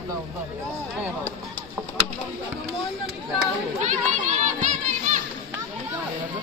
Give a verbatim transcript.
No, no, no.